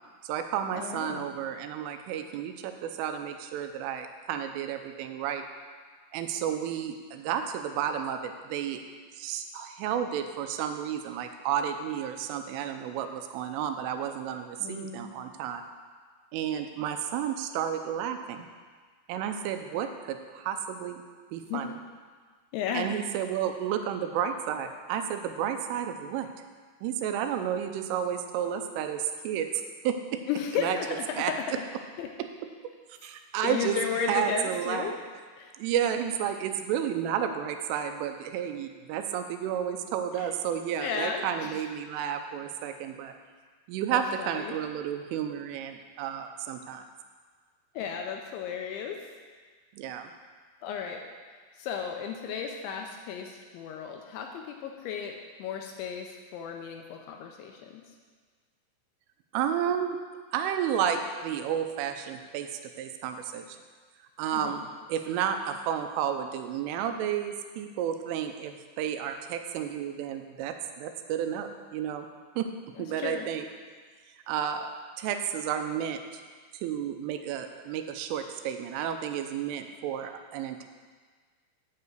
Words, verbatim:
So I call my son over and I'm like, hey, can you check this out and make sure that I kind of did everything right? And so we got to the bottom of it. They s- held it for some reason, like audit me or something. I don't know what was going on, but I wasn't going to receive them on time. And my son started laughing. And I said, what could possibly be funny? Yeah. And he said, well, look on the bright side. I said, the bright side of what? He said, I don't know. You just always told us that as kids. And I just had to, I Use just your words had to against you. laugh. Yeah, he's like, it's really not a bright side, but hey, that's something you always told us. So yeah, Yeah. that kind of made me laugh for a second, but you have That's to kind of funny. throw a little humor in uh, sometimes. Yeah, that's hilarious. Yeah. All right. So, in today's fast paced world, how can people create more space for meaningful conversations? Um, I like the old-fashioned face-to-face conversation. Um, Mm-hmm. if not, a phone call would do. Nowadays, people think if they are texting you, then that's that's good enough, you know. That's But I true. think uh, texts are meant to make a make a short statement. I don't think it's meant for an